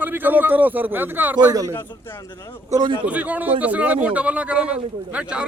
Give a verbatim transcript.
ਵੀ ਕਰੂੰਗਾ ਕਰੋ ਸਰ ਕੋਈ ਗੱਲ ਨਹੀਂ ਕਰੋ ਜੀ ਤੁਸੀਂ ਕੌਣ ਹੋ ਦੱਸਣ ਵਾਲੇ ਮੋਢਾ ਵੱਲ ਨਾ ਕਰਾਂ ਮੈਂ ਮੈਂ ਚਾਰ